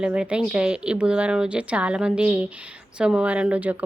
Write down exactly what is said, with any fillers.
పెడతాయి. ఇంకా ఈ బుధవారం రోజే చాలామంది సోమవారం రోజు ఒక